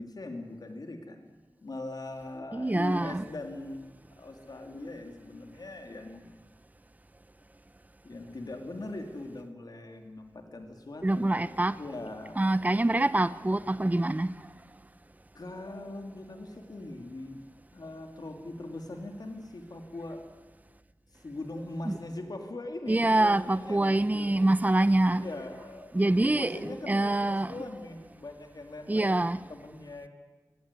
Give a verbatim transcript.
Indonesia yang membuka diri kan, malah iya. U S dan Australia yang sebenarnya yang yang tidak benar itu udah mulai menempatkan sesuatu. Udah mulai etak. Ya. Uh, kayaknya mereka takut apa gimana? Kalau menurut aku sih ini uh, trofi terbesarnya kan si Papua, si gunung emasnya si Papua ini. Iya, Papua ini masalahnya. Ya. Jadi uh, iya.